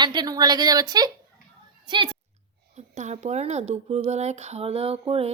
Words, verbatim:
প্যান্টে নোংরা লেগে যাবে। ছি ছি। তারপরে না দুপুরবেলায় খাওয়া দাওয়া করে